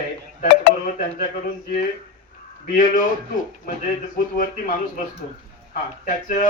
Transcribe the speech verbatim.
त्याचबरोबर त्यांच्याकडून जे बीएलओ टू म्हणजे बूथ वरती माणूस बसतो हा त्याचं